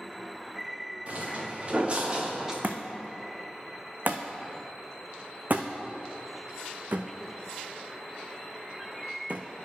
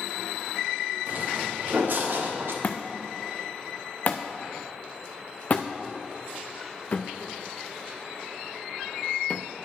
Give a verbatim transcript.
(no speech)